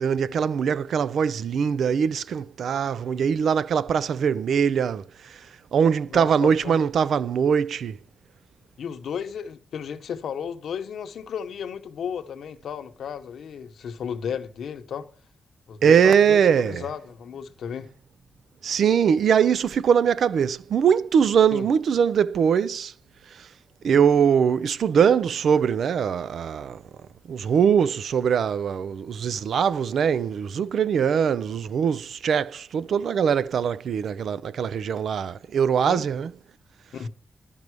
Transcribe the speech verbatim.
e aquela mulher com aquela voz linda, e eles cantavam, e aí lá naquela Praça Vermelha, onde tava a noite, mas não tava a noite. E os dois, pelo jeito que você falou, os dois em uma sincronia muito boa também, tal, no caso ali, você falou dela e dele e tal. Os dois é. Com a música também. Sim, e aí isso ficou na minha cabeça. Muitos anos, Sim. muitos anos depois, eu estudando sobre, né, a, a, os russos, sobre a, a, os eslavos, né, os ucranianos, os russos, os tchecos, toda, toda a galera que está lá aqui, naquela, naquela região lá, Euroásia, né?